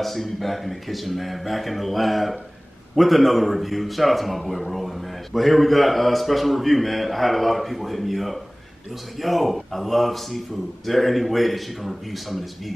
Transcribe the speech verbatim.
I see we back in the kitchen, man. Back in the lab with another review. Shout out to my boy Roland, man. But here we got a special review, man. I had a lot of people hit me up. They was like, yo, I love seafood. Is there any way that you can review some of this vegan